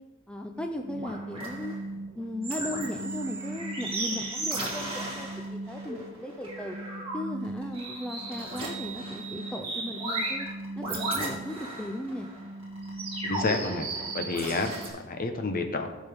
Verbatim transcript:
Ờ, có nhiều khi là, kiểu, ừm, nó đơn giản thôi, mình cứ nhận nhìn nhận vấn đề nó đơn giản thôi, chuyện gì tới thì mình xử lý từ từ, chứ hả, lo xa quá thì nó cũng chỉ tội cho mình thôi chứ nó cũng hổng có giải quyết được gì, đúng hông nè? Chính xác luôn nè. Vậy thì á, bạn hãy phân biệt rõ